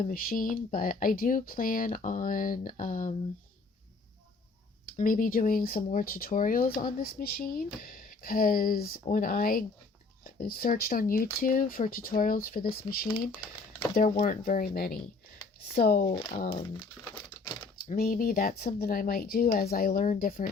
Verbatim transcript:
machine, but I do plan on um, maybe doing some more tutorials on this machine, because when I searched on YouTube for tutorials for this machine, there weren't very many. So um, maybe that's something I might do as I learn different